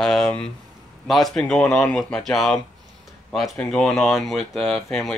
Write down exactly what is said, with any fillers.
Um, lots been going on with my job. Lots been going on with uh, family